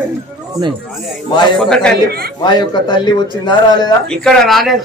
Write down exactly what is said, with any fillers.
మా యొక్క తల్లి వచ్చిందా రాలేదా? ఇక్కడ రాలేదు.